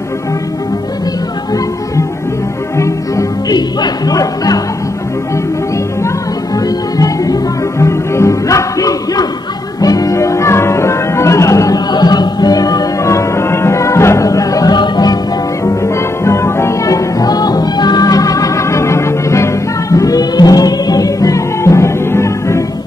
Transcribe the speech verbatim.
East, west, north, south. Lucky you.